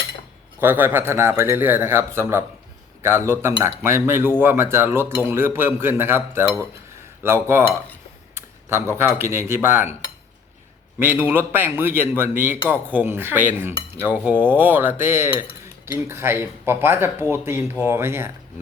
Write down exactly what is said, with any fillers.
ค่อยๆพัฒนาไปเรื่อยๆนะครับสำหรับการลดน้ำหนักไม่ไม่รู้ว่ามันจะลดลงหรือเพิ่มขึ้นนะครับแต่เราก็ทำกับข้าวกินเองที่บ้านเมนูลดแป้งมื้อเย็นวันนี้ก็คงเป็นโอ้โหลาเต้กินไข่ป๊าป๊าจะโปรตีนพอไหมเนี่ย